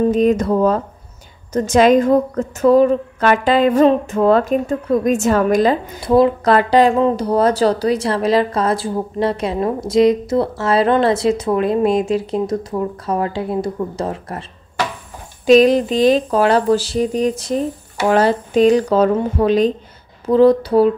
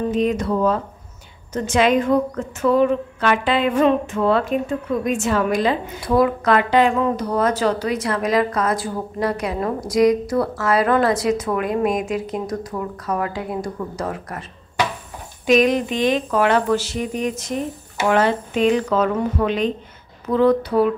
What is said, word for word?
দিয়ে ধোয়া। তো যাই হোক, থোর কাটা এবং ধোয়া কিন্তু খুবই ঝামেলা। থোর কাটা এবং ধোয়া যতই ঝামেলার কাজ হোক না কেন, যেহেতু আয়রন আছে থোড়ে, মেয়েদের কিন্তু থোর খাওয়াটা কিন্তু খুব দরকার। তেল দিয়ে কড়া বসিয়ে দিয়েছি। কড়ার তেল গরম হলেই পুরো থোর